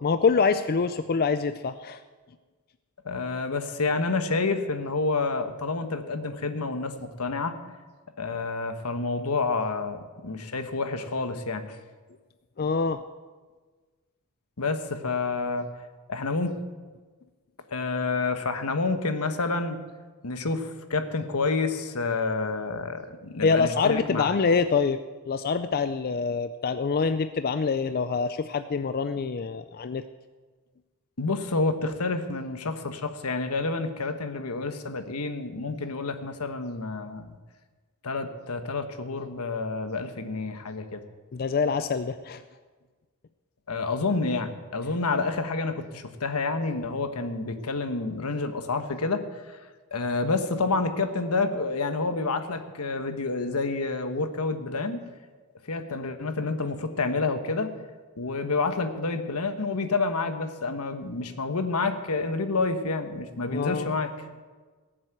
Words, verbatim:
ما هو كله عايز فلوس وكله عايز يدفع. آه بس يعني انا شايف ان هو طالما انت بتقدم خدمه والناس مقتنعه، آه فالموضوع آه، مش شايفه وحش خالص يعني. اه بس ف احنا ممكن آه فاحنا ممكن مثلا نشوف كابتن كويس، آه هي نبقى الاسعار نشترك بتبقى عامله معاه. ايه؟ طيب الاسعار بتاع ال بتاع الاونلاين دي بتبقى عامله ايه لو هشوف حد يمرني آه، على النت؟ بص، هو بتختلف من شخص لشخص، يعني غالبا الكباتن اللي بيبقوا لسه بادئين ممكن يقول لك مثلا آه، تلات تلات شهور ب ألف جنيه حاجة كده. ده زي العسل ده. آه، أظن يعني أظن على آخر حاجة أنا كنت شفتها، يعني إن هو كان بيتكلم رينج الأسعار في كده. آه، بس طبعا الكابتن ده يعني هو بيبعت لك آه، فيديو زي ورك اوت بلان فيها التمرينات اللي أنت المفروض تعملها وكده، وبيبعت لك دايت بلان وبيتابع معاك، بس أما مش موجود معاك ان ريل لايف، يعني مش ما بينزلش اه معاك.